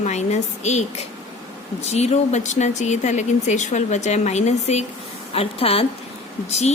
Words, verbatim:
minus एक, zero बचना चाहिए था लेकिन शेषफल बचा है माइनस एक, अर्थात जी